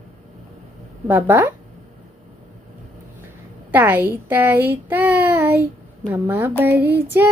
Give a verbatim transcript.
বাবা তাই তাই তাই মামা বাড়ি যা।